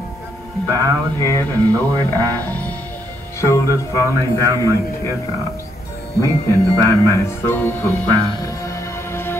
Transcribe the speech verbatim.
Bowed head and lowered eyes, shoulders falling down like teardrops, weeping to buy my soul for prize.